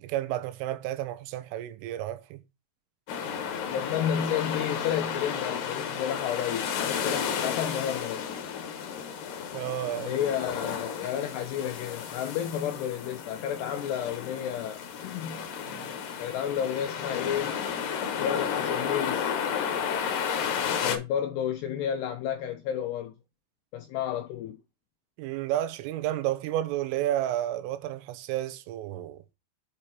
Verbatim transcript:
اللي كانت بعد الخناقة بتاعتها مع حسام حبيب دي، ايه رأيك فيه؟ بتمنى الرسالة دي طلعت ترند على الفيسبوك بصراحة قريب، بس أنا كنت النهاردة بس. اه هي أغاني حزينة كده، عملتها برضه للديستا، كانت عاملة أغنية كانت عاملة أغنية اسمها إيه؟ وأنا حزنوني. كانت برضه شيرين هي اللي عاملاها، كانت حلوة برضه، بسمعها على طول. مم، لا شيرين جامدة، وفي برضه اللي هي الوتر الحساس و...